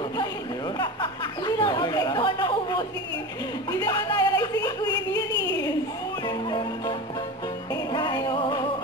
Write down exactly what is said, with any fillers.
Yun? Hindi na ako na ubusing eh. Hindi naman tayo kay sige Kuya Lianis.